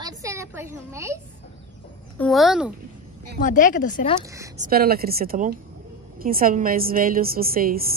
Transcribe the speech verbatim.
Pode ser depois de um mês? Um ano? É. Uma década, será? Espera ela crescer, tá bom? Quem sabe mais velhos vocês